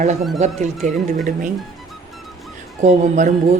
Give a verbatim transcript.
அழகு முகத்தில் தெரிந்து விடுமே. கோபம் வரும்போது